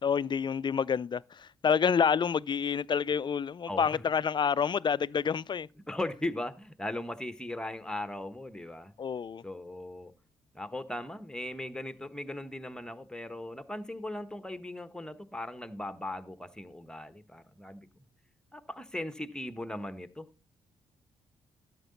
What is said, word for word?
Oo, hindi yung hindi maganda. Talagang lalong mag-iinit talaga yung ulo mo, ang Oo. pangit na nga ng araw mo dadagdagan pa, eh. Oh, 'di ba? Lalong masisira yung araw mo, 'di ba? Oo. So, ako tama may may ganito may gano'n din naman ako pero napansin ko lang 'tong kaibigan ko na 'to parang nagbabago kasi yung ugali parang sabi ko, napaka-sensitibo naman nito.